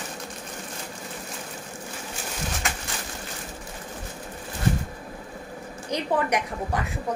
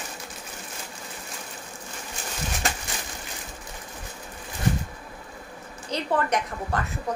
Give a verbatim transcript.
এরপর দেখাবো পাঁচশো